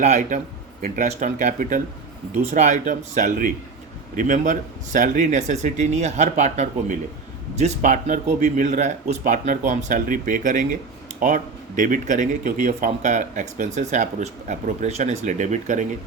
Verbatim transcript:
पहला item interest on capital, दूसरा item salary. Remember, salary necessity नहीं है हर पार्टनर को मिले, जिस पार्टनर को भी मिल रहा है उस पार्टनर को हम सैलरी पे करेंगे और डेबिट करेंगे, क्योंकि ये फॉर्म का एक्सपेंसेस है, अप्रोप्रिएशन, इसलिए डेबिट करेंगे।